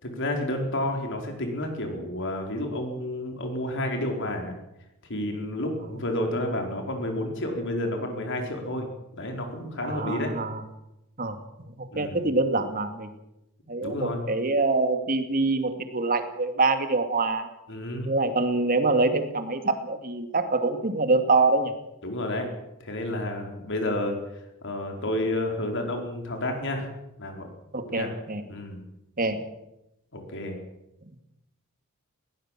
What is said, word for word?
Thực ra thì đơn to thì nó sẽ tính là kiểu à, ví dụ ông ông mua hai cái điều hòa này, thì lúc vừa rồi tôi đã bảo nó còn mười bốn triệu thì bây giờ nó còn mười hai triệu thôi. Đấy, nó cũng khá là À, hợp lý đấy. à, à, ok, Ừ, thế thì đơn giản là mình thấy đúng rồi. một cái uh, tivi, một cái tủ lạnh với ba cái điều hòa Ừ, như này. Còn nếu mà lấy thêm cả máy giặt nữa thì chắc là cũng tính là đơn to đấy nhỉ. đúng rồi đấy. Thế nên là bây giờ ờ, tôi ờ, hướng dẫn ông thao tác nhá, làm một Ok, nhá. ok, Ừ, ok. ok.